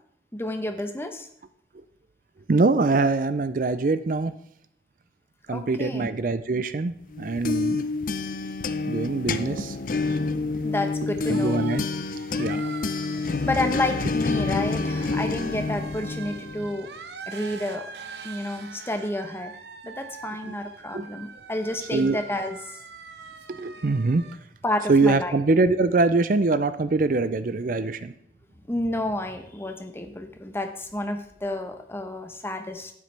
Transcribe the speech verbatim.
doing your business? No, I am a graduate now, completed my Okay, graduation and doing business. that's good to Go know. ahead. Yeah. But unlike me, right, I didn't get the opportunity to read, uh, you know, study ahead. But that's fine, not a problem. I'll just So take that you, as hmm part so of you my have life. completed your graduation. You are not completed your gradu- graduation. No, I wasn't able to. That's one of the uh, saddest